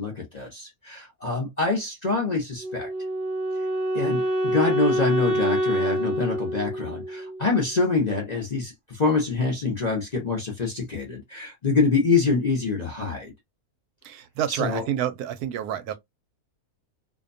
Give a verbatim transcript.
Look at this. Um, I strongly suspect, and God knows I'm no doctor, I have no medical background. I'm assuming that as these performance enhancing drugs get more sophisticated, they're going to be easier and easier to hide. That's right. I So, think that I think you're right. That